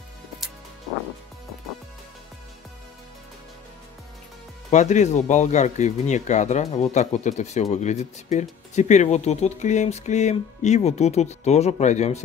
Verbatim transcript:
Подрезал болгаркой вне кадра. Вот так вот это все выглядит теперь. Теперь вот тут вот клеим, склеим. И вот тут вот тоже пройдемся